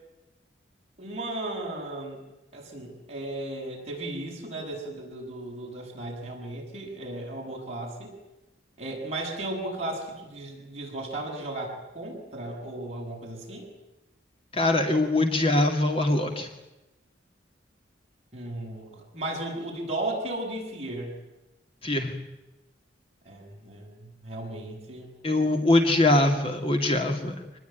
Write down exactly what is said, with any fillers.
uma. Assim, é, teve isso, né? Desse, do, do, do Death Knight, realmente. É, é uma boa classe. É, mas tem alguma classe que tu desgostava de jogar contra ou alguma coisa assim? Cara, eu odiava o Warlock. Hum, mas o, o de Dot ou o de Fear? Fear. É, é, realmente. Eu odiava, odiava.